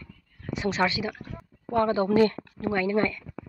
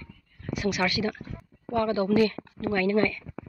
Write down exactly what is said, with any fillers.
ꯁꯪꯁꯥꯔꯁꯤꯗ ꯋꯥꯒꯗꯧꯕꯅꯤ ꯅꯨꯡꯉꯥꯏꯅꯤꯉꯥꯏ